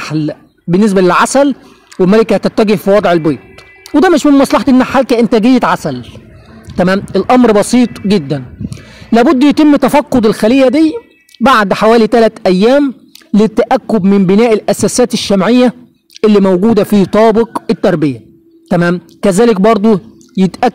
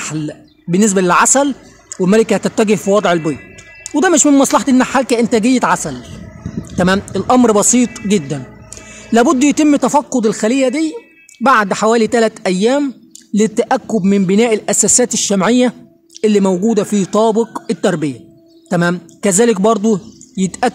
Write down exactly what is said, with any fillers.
بالنسبه للعسل، والملكه هتتجه في وضع البيض، وده مش من مصلحه النحال كانتاجيه عسل. تمام، الامر بسيط جدا. لابد يتم تفقد الخليه دي بعد حوالي ثلاث ايام للتاكد من بناء الاساسات الشمعيه اللي موجوده في طابق التربيه. تمام، كذلك برضو يتاكد